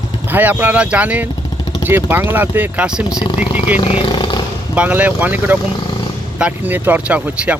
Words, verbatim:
ভাই আপনারা জানেন যে বাংলাতে কাসেম সিদ্দিকীকে নিয়ে বাংলায় অনেক রকম তাকে নিয়ে চর্চা হচ্ছে।